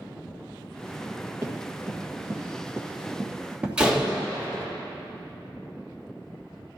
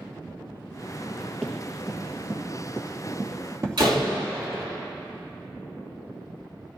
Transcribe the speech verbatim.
(no speech)